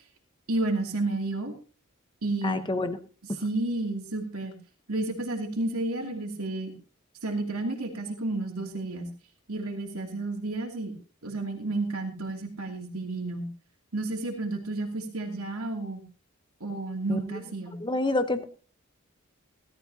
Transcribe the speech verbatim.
Y bueno, se me dio Ay, qué y bueno. sí, súper. Lo hice pues hace quince días, regresé, o sea, literal me quedé casi como unos doce días y regresé hace dos días y, o sea, me, me encantó ese país divino. No sé si de pronto tú ya fuiste allá o, o nunca has ido. No he ido, ¿qué,